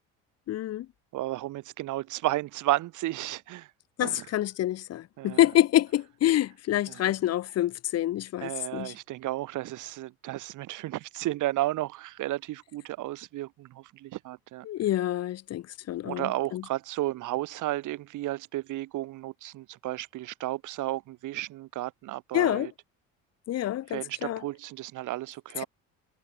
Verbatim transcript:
Mhm. Aber warum jetzt genau zweiundzwanzig? Das kann ich dir nicht sagen. Ja. Vielleicht Ja. reichen auch fünfzehn, ich Ja, weiß es ja, nicht. ich denke auch, dass es äh, dass es mit fünfzehn dann auch noch relativ gute Auswirkungen hoffentlich hat, ja. Ja, ich denke es schon Oder auch, auch ganz grad so im Haushalt irgendwie als Bewegung nutzen, zum Beispiel Staubsaugen, Wischen, Ja, Gartenarbeit ja, ganz Fenster klar. putzen, das sind halt alles so Kör